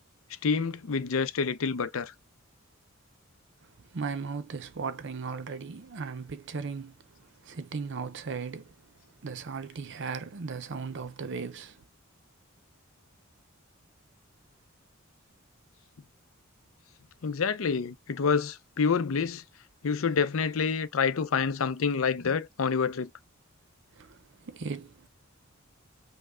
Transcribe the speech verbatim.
steamed with just a little butter. My mouth is watering already. I am picturing sitting outside, the salty air, the sound of the waves. Exactly. It was pure bliss. You should definitely try to find something like that on your trip. It